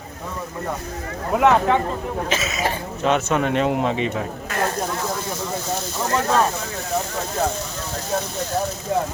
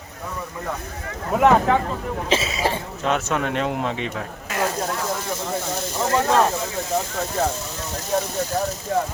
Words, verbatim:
ચારસો ને નેવું માં ગઈ ભાઈ.